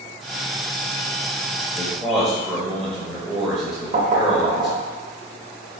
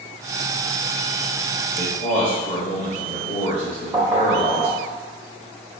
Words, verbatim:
They paused for a moment on their oars as though paralyzed.